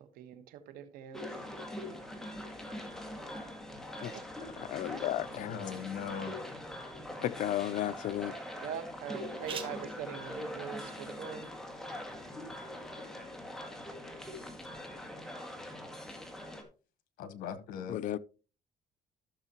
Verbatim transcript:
will be interpretive dance. Oh, God. Oh, no. Pick that on accident. I was about to... What up?